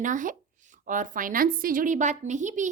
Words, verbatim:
ना है और फाइनेंस से जुड़ी बात नहीं भी